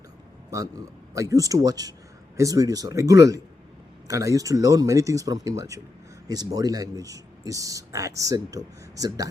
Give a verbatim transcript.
I used to watch his videos regularly, and I used to learn many things from him actually. His body language, his accent, his